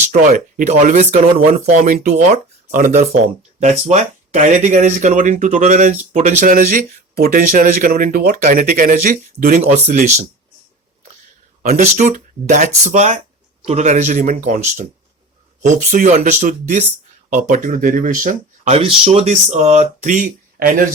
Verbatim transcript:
destroy. It always convert one form into what? Another form. That's why kinetic energy convert into total energy, potential energy. Potential energy convert into what? Kinetic energy during oscillation. Understood? That's why total energy remain constant. Hope so you understood this uh, particular derivation. I will show this uh, three energy